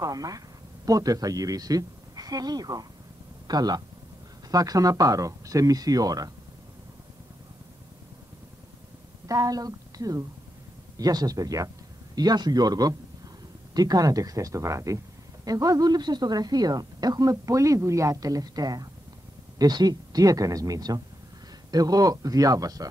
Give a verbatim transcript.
ακόμα. Πότε θα γυρίσει? Σε λίγο. Καλά. Θα ξαναπάρω σε μισή ώρα. Dialogue two. Γεια σας, παιδιά. Γεια σου, Γιώργο. Τι κάνατε χθες το βράδυ? Εγώ δούλεψα στο γραφείο. Έχουμε πολλή δουλειά τελευταία. Εσύ τι έκανες, Μίτσο? Εγώ διάβασα.